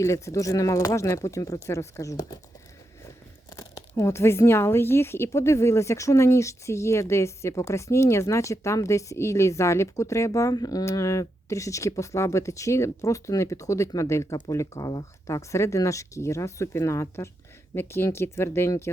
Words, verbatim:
Це дуже немаловажно, я потім про це розкажу. От, ви зняли їх і подивились, якщо на ніжці є десь покраснення, значить там десь ілі заліпку треба трішечки послабити, чи просто не підходить моделька по лекалах. Так, середина шкіра, супінатор, м'якенький, тверденький.